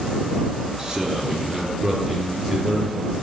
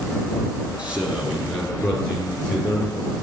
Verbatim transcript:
So you have brought him thither